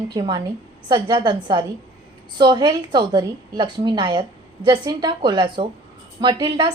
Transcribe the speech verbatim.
खिमानी, Sajjad Ansari, Sohail Chaudhari, Lakshmi Nair, जसिंटा Colaco, Matilda